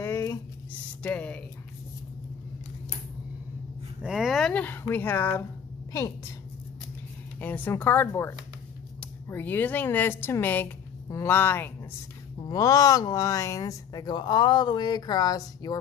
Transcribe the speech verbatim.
Stay, stay. Then we have paint and some cardboard. We're using this to make lines, long lines that go all the way across your